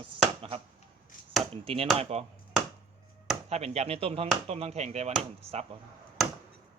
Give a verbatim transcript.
สับนะครับสับเป็นตีนน้อยๆพอถ้าเป็นยับในต้มทั้งต้มทั้งแข็งแต่วันนี้ผมสับ